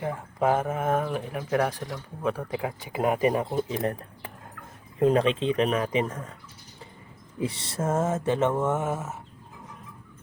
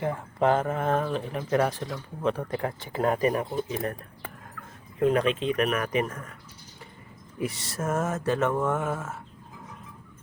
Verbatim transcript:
Parang ilang piraso lang po ito. Teka, check natin ha, kung ilan yung nakikita natin ha. Isa, dalawa,